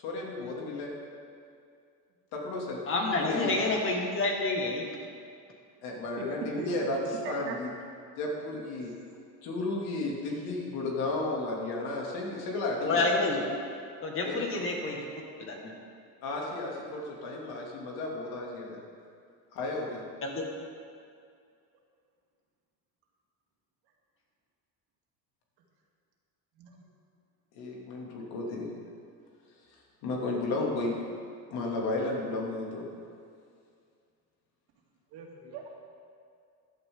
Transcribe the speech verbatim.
சூர்யாவுக்கு ஒதும் இல்லை तकड़ो सर आम नहीं देखे ना कोई इंसाइट देंगे ए बड़गंड इंडिया राजस्थान की जयपुर की चूरू की दिल्ली गुड़गांव हरियाणा से सगला तो जयपुर की देख कोई आसी आसी थोड़ा सा टाइम लगा सी मजा बहुत आ गया आए हो क्या एक मिनट रुको थे मैं कोई बुलाऊं कोई माला वायला बुलाऊंगा तो